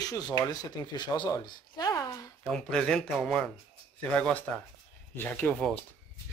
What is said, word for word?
Fecha os olhos, você tem que fechar os olhos. Tá. É um presentão, mano. Você vai gostar. Já que eu volto.